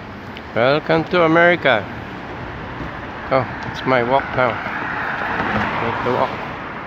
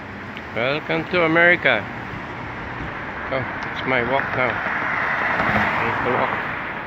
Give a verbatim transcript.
Welcome to America. Oh, it's my walk now. I have to walk.